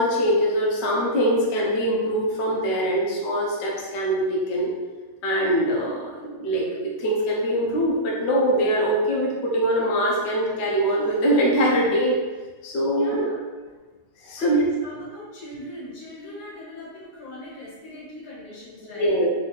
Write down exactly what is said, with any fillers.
changes or some things can be improved from there, and small steps can be taken, and uh, like things can be improved. But no, they are okay with putting on a mask and carrying on with their entire day. So so And let's talk about children. Children are developing chronic respiratory conditions, right? yes.